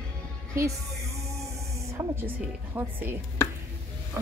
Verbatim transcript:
He's, how much is he? Let's see.